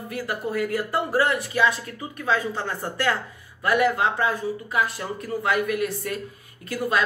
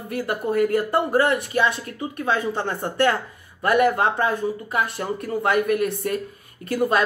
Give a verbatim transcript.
vida, correria tão grande que acha que tudo que vai juntar nessa terra vai levar para junto do caixão, que não vai envelhecer e que não vai